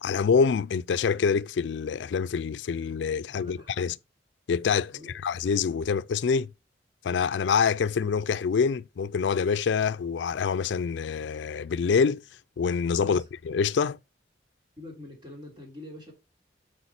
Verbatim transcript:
على العموم انت شارك كده ليك في الافلام في ال... في ال- الحاجات بتاعت هي بتاعت كريم عبد العزيز وتامر حسني. فانا انا معايا كام فيلم لهم كده حلوين، ممكن نقعد يا باشا وعلى القهوه مثلا آه، بالليل ونظبط الدنيا. قشطه. سيبك من الكلام ده، انت هتجيلي يا باشا.